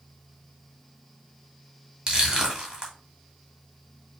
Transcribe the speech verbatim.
(no speech)